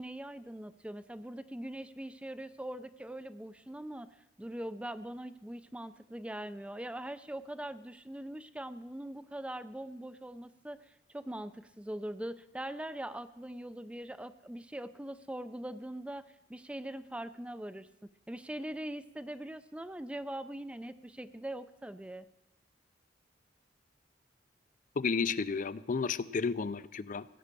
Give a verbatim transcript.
neyi aydınlatıyor? Mesela buradaki güneş bir işe yarıyorsa oradaki öyle boşuna mı duruyor? Ben, bana hiç bu hiç mantıklı gelmiyor. Ya her şey o kadar düşünülmüşken bunun bu kadar bomboş olması çok mantıksız olurdu. Derler ya aklın yolu bir, bir şey akılla sorguladığında bir şeylerin farkına varırsın. Bir şeyleri hissedebiliyorsun ama cevabı yine net bir şekilde yok tabii. Çok ilginç geliyor ya. Bu konular çok derin konular Kübra.